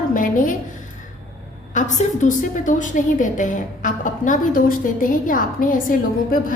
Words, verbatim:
मैंने आप सिर्फ दूसरे पे दोष नहीं देते हैं, आप अपना भी दोष देते हैं कि आपने ऐसे लोगों पे